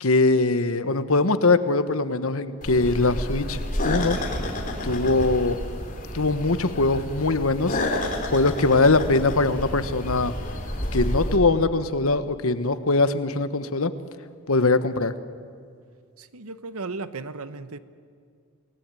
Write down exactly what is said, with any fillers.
que, bueno, podemos estar de acuerdo por lo menos en que la Switch uno tuvo, tuvo muchos juegos muy buenos, juegos que vale la pena para una persona que no tuvo una consola o que no juega hace mucho una consola, volver a comprar. Sí, yo creo que vale la pena realmente